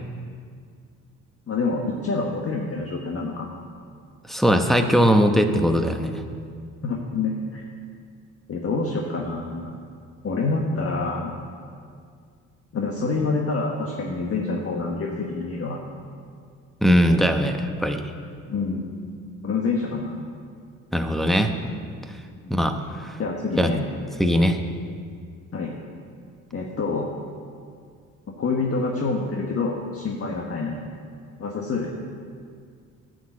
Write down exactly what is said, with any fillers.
まあでも、言っちゃえばモテるみたいな状態なのか。そうだね、最強のモテってことだよね。ね。え、どうしようかな。俺だったら、まあでもそれ言われたら確かにね、前者の方が魅力的に見えるわ。うん、だよね、やっぱり。うん。俺も前者かな。なるほどね。まあ、じゃあ次、ね。じゃあ次ね。はい。えっと、恋人が超モテるけど心配が絶えない。バーサス